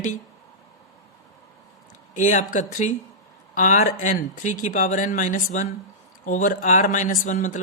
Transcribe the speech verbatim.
ए आपका three, are N three की power N minus one over are minus one मतलब